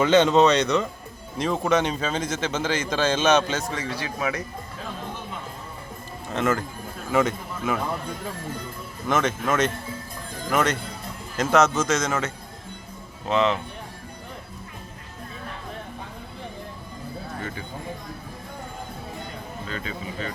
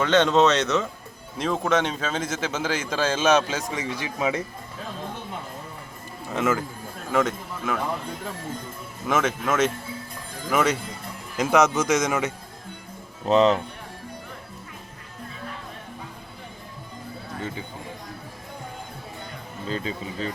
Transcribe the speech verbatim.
ಒಳ್ಳೆ ಅನುಭವ ಇದು. ನೀವು ಕೂಡ ನಿಮ್ಮ ಫ್ಯಾಮಿಲಿ ಜೊತೆ ಬಂದರೆ ಈ ಥರ ಎಲ್ಲ ಪ್ಲೇಸ್ಗಳಿಗೆ ವಿಸಿಟ್ ಮಾಡಿ. ನೋಡಿ ನೋಡಿ ನೋಡಿ ನೋಡಿ ನೋಡಿ ನೋಡಿ ಎಂಥ ಅದ್ಭುತ ಇದೆ ನೋಡಿ. Wow, beautiful beautiful beautiful